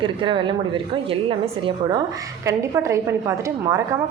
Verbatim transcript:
இருக்கிற வெள்ளை முடி வரைக்கும் எல்லாமே சரியாக போயிடும். கண்டிப்பாக ட்ரை பண்ணி பார்த்துட்டு மறக்காமல்